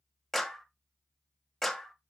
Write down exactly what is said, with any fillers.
(no speech)